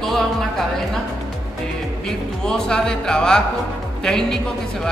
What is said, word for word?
toda una cadena eh, virtuosa de trabajo técnico que se va